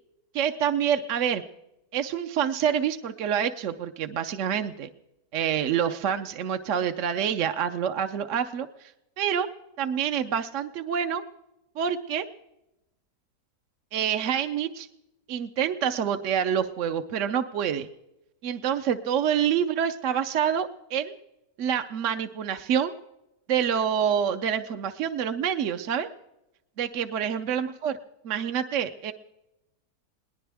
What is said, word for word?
que también, a ver, es un fanservice porque lo ha hecho, porque básicamente eh, los fans hemos estado detrás de ella, hazlo, hazlo, hazlo, pero también es bastante bueno porque eh, Haymitch intenta sabotear los juegos, pero no puede. Y entonces todo el libro está basado en la manipulación de, lo, de la información de los medios, ¿sabes? De que, por ejemplo, a lo mejor, imagínate... Eh,